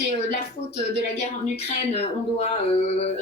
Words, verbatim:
C'est euh, la faute de la guerre en Ukraine, on doit euh,